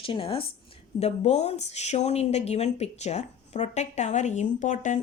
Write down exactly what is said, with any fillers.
Question is, the bones shown in the given picture protect our important